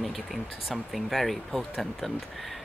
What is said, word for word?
Make it into something very potent and